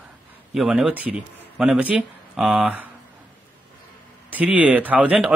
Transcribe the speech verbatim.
यो भनेको थ्री भनेपछि three thousand